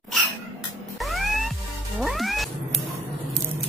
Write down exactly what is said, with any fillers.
(no speech)